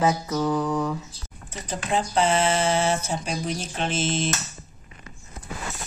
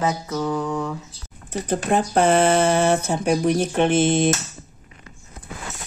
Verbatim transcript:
Aku tutup rapat sampai bunyi klik.